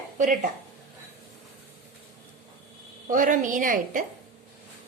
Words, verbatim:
പുരട്ടാം. ഓരോ മീനായിട്ട്